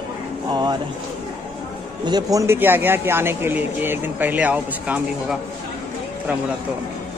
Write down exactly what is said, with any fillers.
और मुझे फ़ोन भी किया गया कि आने के लिए कि एक दिन पहले आओ, कुछ काम भी होगा थोड़ा मोड़ा। तो